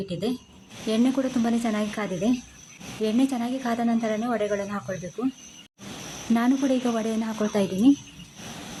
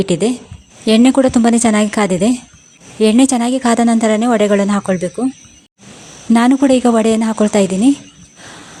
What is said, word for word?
ಇಟ್ಟಿದೆ. ಎಣ್ಣೆ ಕೂಡ ತುಂಬಾ ಚೆನ್ನಾಗಿ ಕಾದಿದೆ. ಎಣ್ಣೆ ಚೆನ್ನಾಗಿ ಕಾದ ನಂತರನೇ ವಡೆಗಳನ್ನು ಹಾಕ್ಕೊಳ್ಬೇಕು. ನಾನು ಕೂಡ ಈಗ ವಡೆಯನ್ನು ಹಾಕ್ಕೊಳ್ತಾ ಇದ್ದೀನಿ.